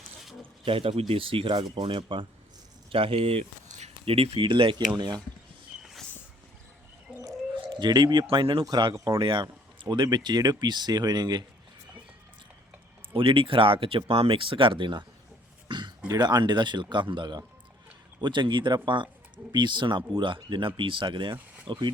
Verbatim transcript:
ਚਾਹੇ ਤਾਂ ਕੋਈ ਦੇਸੀ ਖੁਰਾਕ ਪਾਉਣੇ ਆਪਾਂ, ਚਾਹੇ ਜਿਹੜੀ ਫੀਡ ਲੈ ਕੇ ਆਉਣੇ ਆ, ਜਿਹੜੀ ਵੀ ਆਪਾਂ ਇਹਨਾਂ ਨੂੰ ਖੁਰਾਕ ਪਾਉਣੇ ਆ ਉਹਦੇ ਵਿੱਚ ਜਿਹੜੇ ਪੀਸੇ ਹੋਏ ਨੇਗੇ ਉਹ ਜਿਹੜੀ ਖੁਰਾਕ 'ਚ ਆਪਾਂ ਮਿਕਸ ਕਰ ਦੇਣਾ। ਜਿਹੜਾ ਆਂਡੇ ਦਾ ਛਿਲਕਾ ਹੁੰਦਾ ਗਾ ਉਹ ਚੰਗੀ ਤਰ੍ਹਾਂ ਆਪਾਂ ਪੀਸਣਾ ਪੂਰਾ, ਜਿੰਨਾ ਪੀਸ ਸਕਦੇ ਹਾਂ। ਉਹ ਫੀਡ